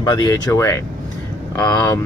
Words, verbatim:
by the H O A. Um,